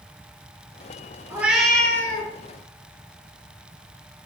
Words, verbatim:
(no speech)